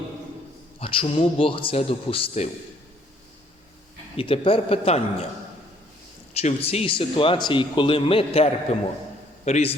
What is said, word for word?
а чому Бог це допустив? І тепер питання, чи в цій ситуації, коли ми терпимо різні